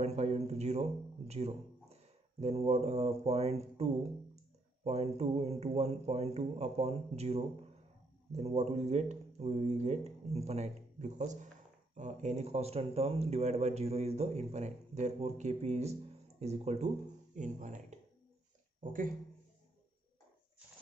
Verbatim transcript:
zero point five into zero, zero. Then what, uh, zero point two, zero point two into one point two upon zero, then what we will get? We will get infinite, because uh, any constant term divided by zero is the infinite. Therefore Kp is is equal to infinite. Okay.